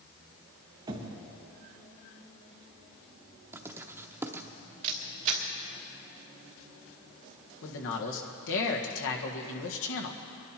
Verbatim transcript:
Would the Nautilus dare to tackle the English Channel?